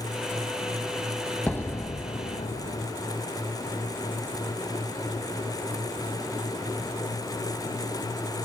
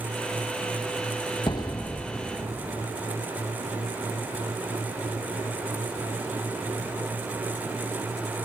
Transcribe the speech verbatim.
(no speech)